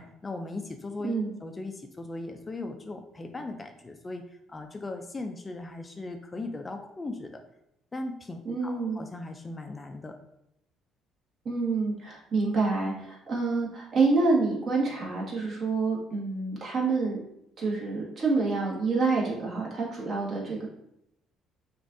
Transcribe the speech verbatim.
那我们一起做作业的时候就一起做作业，所以有这种陪伴的感觉，所以呃这个限制还是可以得到控制的，但平衡好嗯。像还是蛮难的。嗯，明白。嗯，哎，那你观察就是说，嗯，他们就是这么样依赖这个哈，它主要的这个